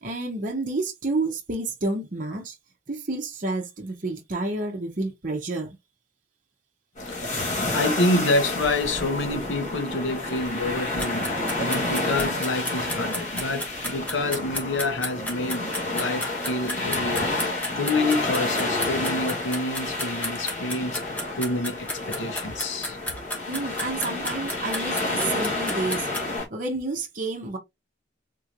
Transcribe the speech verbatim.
And when these two spaces don't match, we feel stressed, we feel tired, we feel pressure. I think that's why so many people today feel overwhelmed. Not because life is hard, but because media has made life feel heavier. Too many choices, too many opinions, too many screens, too many expectations. Mm, and sometimes I miss the simple days when news came